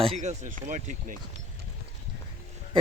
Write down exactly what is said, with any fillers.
ঠিক আছে, সময় ঠিক নেই।